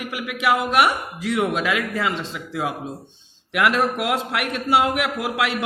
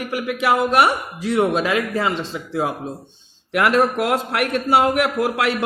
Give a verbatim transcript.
Multiple पे क्या होगा, जीरो होगा। डायरेक्ट ध्यान रख सकते हो आप लोग। ध्यान देखो cos फाइव कितना हो गया, फोर पाई